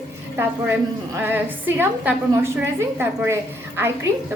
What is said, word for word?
তারপরে সিরাম, তারপর ময়শ্চারাইজিং, তারপরে আই ক্রিম।